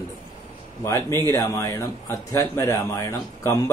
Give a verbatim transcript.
Valmiki Ramayanam, Adhyatma Ramayanam, കമ്പ